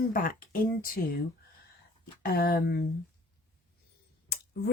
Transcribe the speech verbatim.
back into um